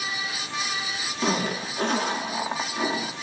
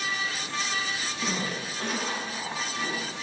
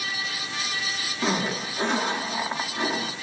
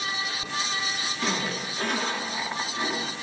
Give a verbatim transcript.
(no speech)